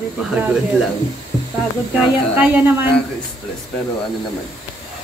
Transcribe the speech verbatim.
Pagod lang. Pagod, kaya, kaya naman. Nakaka-stress, pero ano naman.